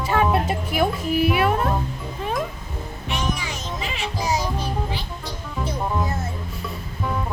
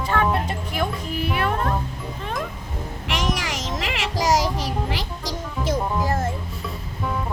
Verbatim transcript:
ชาติมันจะเขียวเขียวนะอร่อยมากเลยเห็นไหมกินจุเลย